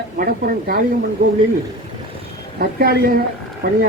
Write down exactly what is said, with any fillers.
மடப்புறம் காளியம்மன் கோவிலில் தற்காலிக பணியாளர்